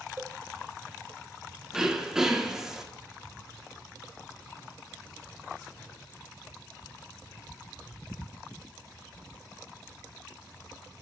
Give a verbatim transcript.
(no speech)